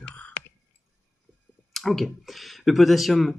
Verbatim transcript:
Ok. Le potassium